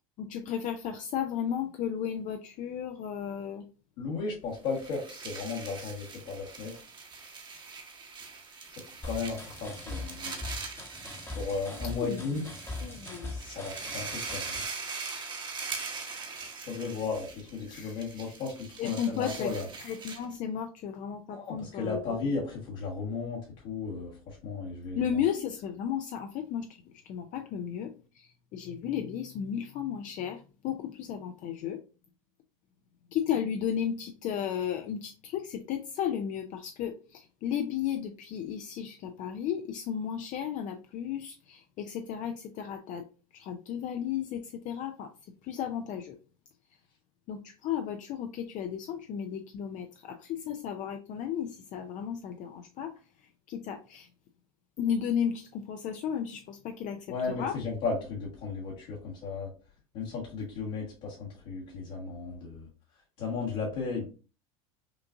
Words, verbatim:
Donc tu préfères faire ça vraiment que louer une voiture euh, Louer, je pense pas le faire, parce que c'est vraiment de l'argent jeté par la fenêtre. Ça coûte quand même un certain pour euh, un mois et demi. Ça va, c'est un peu cher. Faudrait voir, je trouve des kilomètres. Bon, je pense que tout Et ton pote, effectivement, c'est mort, tu veux vraiment pas prendre parce qu'elle est à Paris, après il faut que je la remonte et tout. Euh, franchement, et je vais. Le mieux, ce serait vraiment ça. En fait, moi, je te, je te mens pas que le mieux, j'ai vu les billets, ils sont mille fois moins chers, beaucoup plus avantageux. Quitte à lui donner une petite, euh, une petite truc, c'est peut-être ça le mieux, parce que les billets depuis ici jusqu'à Paris, ils sont moins chers, il y en a plus, et cetera, et cetera. Tu as, je crois, deux valises, et cetera. Enfin, c'est plus avantageux. Donc tu prends la voiture, ok, tu la descends, tu mets des kilomètres. Après ça, c'est à voir avec ton ami, si ça vraiment ça ne le dérange pas, quitte à lui donner une petite compensation, même si je pense pas qu'il acceptera. Ouais, mais tu sais, j'aime pas le truc de prendre les voitures comme ça, même sans le truc de kilomètres, c'est pas un truc, les amendes. Les amendes, je la paye.